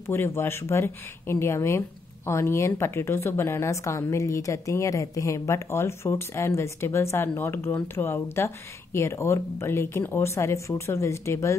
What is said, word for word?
पूरे वर्ष भर इंडिया में ऑनियन, पटेटोज और बनानास काम में लिए जाते हैं या रहते हैं। But all fruits and vegetables are not grown through out the year. और लेकिन और सारे फ्रूट्स और वेजिटेबल्स